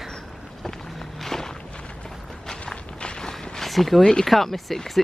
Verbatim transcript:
So you go, you can't miss it because